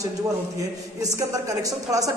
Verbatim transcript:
change over होती है, इसके अंदर कनेक्शन थोड़ा सा